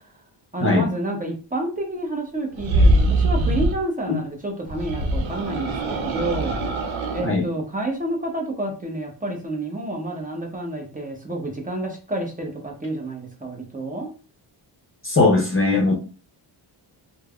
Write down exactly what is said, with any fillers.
あの、まはい。ずなんか一般的に話を聞いてると、私はフリーランサーなのでちょっとためになるかわかんないんですけれど、えはい。っと、会社の方とかっていうのはやっぱりその日本はまだなんだかんだ言ってすごく時間がしっかりしてるとかっていうんじゃないですか、割と。そうですね。もう